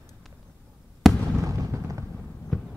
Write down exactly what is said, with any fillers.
(no speech)